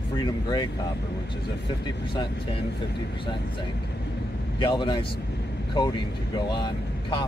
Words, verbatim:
Freedom Gray copper, which is a fifty percent tin, fifty percent zinc, galvanized coating to go on copper.